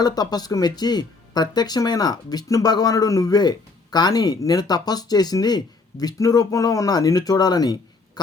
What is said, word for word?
తపస్సుకు మెచ్చి ప్రత్యక్షమైన విష్ణు భగవానుడు నువ్వే, కానీ నేను తపస్సు చేసింది విష్ణు రూపంలో ఉన్న నిన్ను చూడాలని.